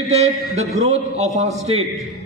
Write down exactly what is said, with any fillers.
The growth of our state.